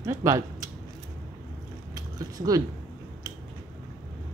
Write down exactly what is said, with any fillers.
Not bad. It's good.